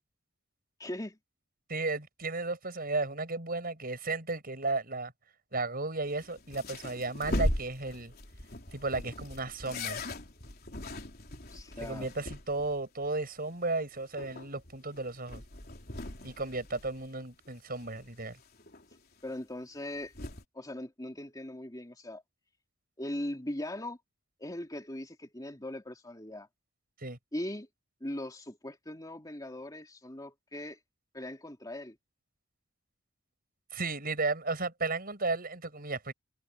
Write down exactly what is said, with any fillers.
¿Qué? Sí, él tiene dos personalidades, una que es buena, que es Center, que es la, la, la rubia y eso, y la personalidad mala, que es el tipo la que es como una sombra. O Se sea, convierte así todo, todo de sombra y solo se ven los puntos de los ojos. Y convierte a todo el mundo en, en sombra, literal. pero entonces, o sea, no, no te entiendo muy bien. O sea, el villano es el que tú dices que tiene doble personalidad. Sí. Y los supuestos nuevos Vengadores son los que pelean contra él. Sí, literal, o sea, pelean contra él, entre comillas, porque